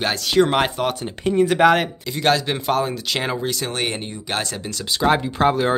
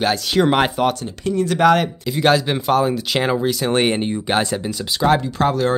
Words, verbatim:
you guys hear my thoughts and opinions about it. If you guys have been following the channel recently and you guys have been subscribed, you probably already